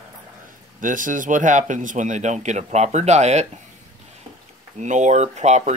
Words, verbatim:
This is what happens when they don't get a proper diet nor proper